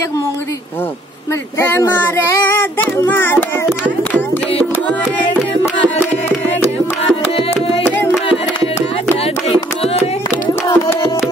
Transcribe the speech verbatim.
एक मोंगरी दे मारे दे मारे दे मारे दे मारे दे मारे दे मारे राजा दे मारे